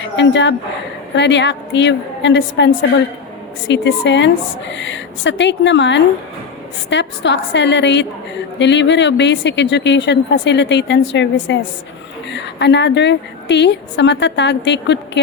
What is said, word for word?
and job-ready, active, and responsible citizens. Sa take naman, steps to accelerate delivery of basic education, facilitate, and services. Another T, sa matatag, take good care